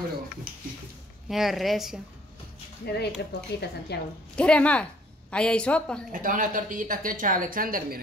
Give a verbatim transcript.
Es recio. Le doy tres poquitas, Santiago. ¿Quieres más? Ahí hay sopa. Estas son las tortillitas que echa Alexander, miren.